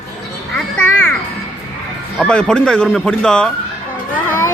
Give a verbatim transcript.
아빠. 아빠 이거 버린다. 그러면 버린다.